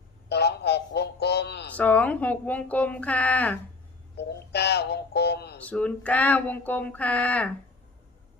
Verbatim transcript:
สองหกวงกลมสองหกวงกลมค่ะศูนย์เก้าวงกลมศูนย์เก้าวงกลมค่ะ